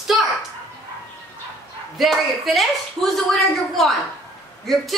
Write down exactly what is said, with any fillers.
Start! There, you finished? Who's the winner of group one? Group two?